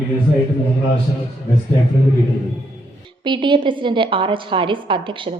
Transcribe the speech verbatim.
P T A president R H Haris അധ്യക്ഷത